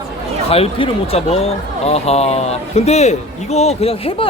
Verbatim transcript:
갈피를 못 잡어. 아하. 근데 이거 그냥 해봐.